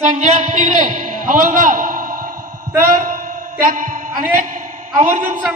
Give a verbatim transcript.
संजय तिगरे हवालदार. तर त्यात आणि एक आवर्जून